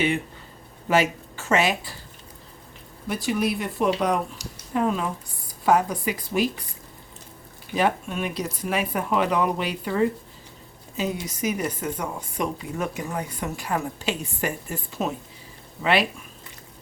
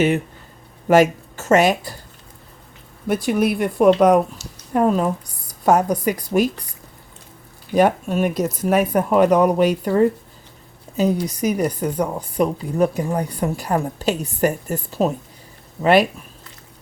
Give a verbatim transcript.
to like crack, but you leave it for about, I don't know, five or six weeks. Yep, and it gets nice and hard all the way through. And you see this is all soapy, looking like some kind of paste at this point, right?